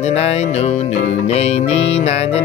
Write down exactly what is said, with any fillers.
나의 눈에 네 나는